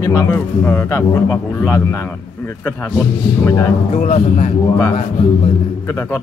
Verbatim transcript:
nhưng mà mưa cả một con bảo là tầm nàng rồi kết thả con mấy trái đô la tầm nàng và kết thả con